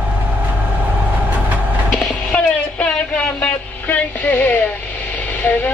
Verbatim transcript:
Hello, Sandra, that's great to hear. Over.